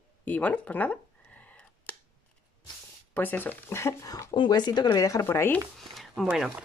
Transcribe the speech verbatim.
Y bueno, pues nada. Pues eso, un huesito que lo voy a dejar por ahí. Bueno,